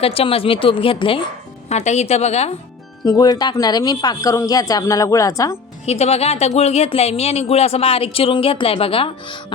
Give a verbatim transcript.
एक चम्मच मी तूप घेतले. आता इथं बघा गुळ टाकणार आहे मी. पाक करून घ्यायचा आपल्याला गुळाचा. इथं बघा आता गुळ घेतलाय मी आणि गुळ असं बारीक चिरून घेतलाय बघा.